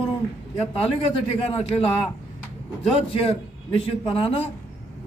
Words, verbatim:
म्हणून या तालुक्याचं ठिकाण असलेला हा जत शहर निश्चितपणानं